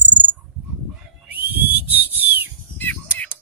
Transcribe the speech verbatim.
(no speech)